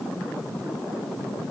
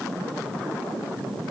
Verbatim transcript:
(no speech)